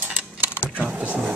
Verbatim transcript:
I got this in